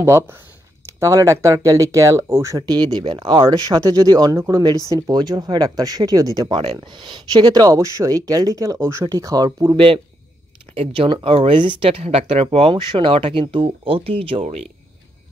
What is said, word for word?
সম্ভব তাহলে ডাক্তার ক্যালডিক্যাল ঔষধটি দিবেন। আর সাথে যদি অন্য কোনো মেডিসিন প্রয়োজন হয় ডাক্তার সেটিও দিতে পারেন। সেক্ষেত্রে অবশ্যই ক্যালডিক্যাল ঔষধটি খাওয়ার পূর্বে একজন রেজিস্টার্ড ডাক্তারের পরামর্শ নেওয়াটা কিন্তু অতি জরুরি।